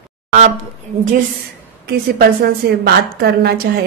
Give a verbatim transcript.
आप जिस किसी पर्सन से बात करना चाहे